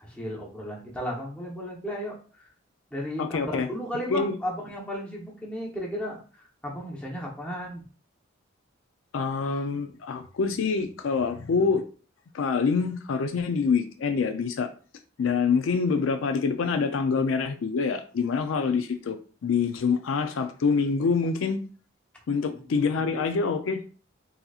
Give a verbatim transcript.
hasil obrolan kita lah, Bang. Boleh boleh boleh, ayo. Dari Oke Abang oke. dulu kali, Bang. Mungkin Abang yang paling sibuk ini kira-kira Abang bisanya kapan? Em, aku sih kalau aku paling harusnya di weekend ya bisa. Dan mungkin beberapa hari ke depan ada tanggal merah juga ya. Gimana kalau di situ? Di Jumat, Sabtu, Minggu mungkin untuk tiga hari aja oke.